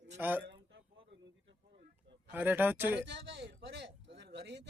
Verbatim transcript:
আর এটা হচ্ছে